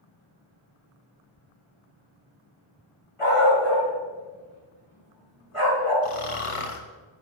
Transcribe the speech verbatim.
(no speech)